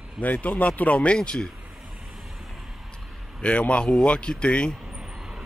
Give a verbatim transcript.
né? Então, naturalmente, é uma rua que tem